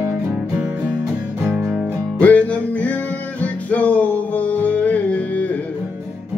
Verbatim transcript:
when the music's over.